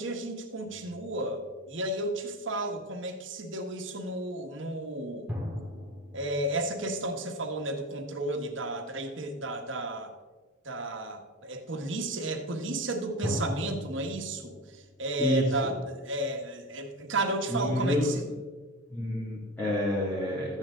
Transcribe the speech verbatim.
a gente continua, e aí eu te falo como é que se deu isso no... no é, essa questão que você falou, né, do controle da, da, da, da, da é, polícia, é, polícia do pensamento, não é isso? É, isso. Da, é, é, cara, eu te falo como é que se... É...